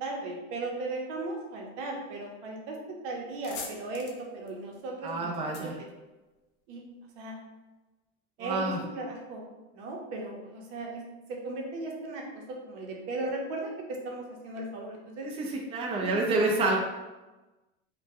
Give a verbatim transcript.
Tarde, pero te dejamos faltar, pero faltaste tal día, pero esto, pero y nosotros Ah, vaya. diciéndote y, o sea, eh, es su Guau. trabajo, ¿no? Pero, o sea, es se convierte ya hasta en acoso como el de: "Pero recuerda que te estamos haciendo el favor". Entonces, Sí, sí, claro, ya les debes algo.